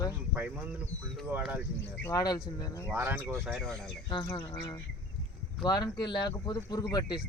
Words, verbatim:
పై మందులు ఫుల్గా వాడాల్సిందే వాడాల్సిందేనా వారానికి ఒకసారి వాడాలి వారానికి లేకపోతే పురుగు పట్టిస్తుంది